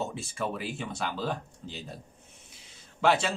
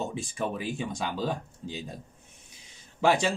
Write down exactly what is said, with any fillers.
Discovery khi mà xàm bữa vậy nữa ba chân